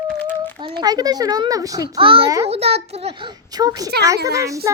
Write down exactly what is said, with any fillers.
Arkadaşlar onu da bu şekilde. Aa, çok da çok arkadaşlar.